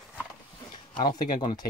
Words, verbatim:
I don't think I'm going to take